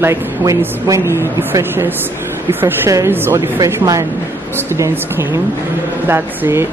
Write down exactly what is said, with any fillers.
like when it's, when the, the freshers the freshers or the freshman students came, that's it.